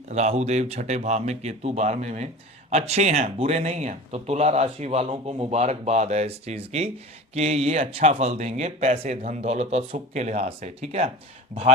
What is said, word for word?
राहु देव छठे भाव में, केतु बारहवें में, अच्छे हैं, बुरे नहीं हैं। तो तुला राशि वालों को मुबारकबाद है इस चीज की कि ये अच्छा फल देंगे पैसे, धन दौलत और सुख के लिहाज से, ठीक है। भाई